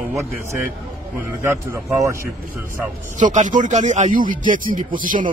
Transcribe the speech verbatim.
What they said with regard to the power shift to the south. So categorically, are you rejecting the position of